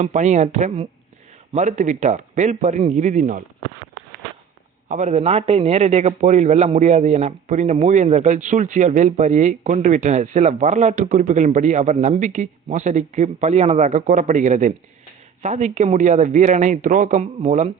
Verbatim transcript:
பணியாற்ற மறுத்துவிட்டார். வேல்பாரின் இறுதி நாள். அவரது நாட்டை நேரடியாக போரில் வெல்ல முடியாது என புரிந்த மூவேந்தர்கள் சூழ்ச்சியால் வேல்பாரியை கொன்றுவிட்டனர். சில வரலாற்று குறிப்புகளின்படி அவர் நம்பிக்கை மோசடிக்கு பலியானதாக கூறப்படுகிறது. சாதிக்க முடியாத வீரனை துரோகம் மூலம்